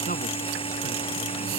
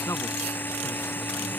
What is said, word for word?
double.